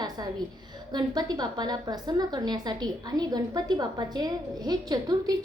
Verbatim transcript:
असावी. गणपती बाप्पाला प्रसन्न करण्यासाठी आणि गणपती बाप्पाचे हे चतुर्थी